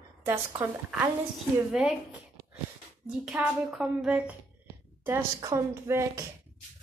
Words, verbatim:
Das kommt alles hier weg. Die Kabel kommen weg. Das kommt weg.